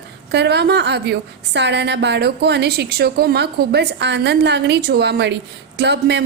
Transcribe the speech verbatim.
કરવામાં આવ્યો. શાળાના બાળકો અને શિક્ષકોમાં ખૂબ જ આનંદ લાગણી જોવા મળી. Club member